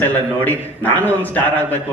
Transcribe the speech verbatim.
ಎಲ್ಲ ನೋಡಿ ನಾನು ಒಂದು ಸ್ಟಾರ್ ಆಗ್ಬೇಕು